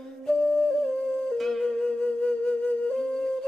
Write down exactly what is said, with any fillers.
(no speech)